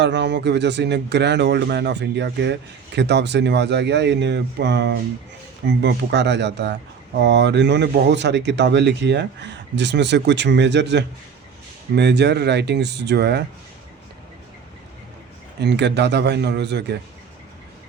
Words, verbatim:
कारनामों की वजह से इन्हें grand old man of India के खिताब से नवाजा गया, इन्हें पुकारा जाता है। और इन्होंने बहुत सारी किताबें लिखी हैं, जिसमें से कुछ मेजर मेजर राइटिंग्स जो है इनके दादा भाई नौरोजी के